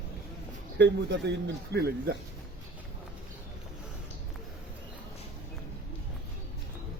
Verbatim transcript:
সেই মুহূর্তে ইনমিল খুলে লাগি যা